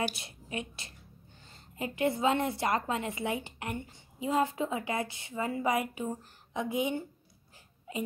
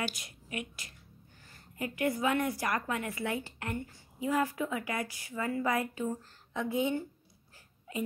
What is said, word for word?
attach it. It is one is dark, one is light, and you have to attach one by two again